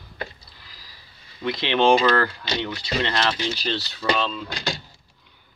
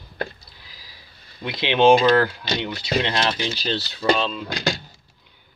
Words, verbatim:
we came over, I think it was two and a half inches from